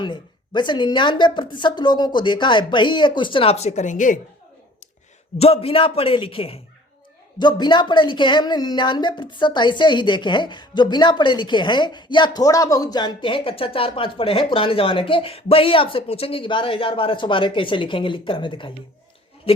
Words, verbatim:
ने वैसे निन्यानवे प्रतिशत लोगों को देखा है। वही ये क्वेश्चन आपसे करेंगे जो बिना पढ़े लिखे हैं, जो बिना पढ़े लिखे हैं। हमने निन्यानवे प्रतिशत ऐसे ही देखे हैं जो बिना पढ़े लिखे हैं या थोड़ा बहुत जानते हैं, कक्षा चार पाँच पढ़े हैं पुराने जमाने के, वही आपसे पूछेंगे कि बारह हजार बारह सौ बारह कैसे लिखेंगे, लिखकर हमें दिखाइए।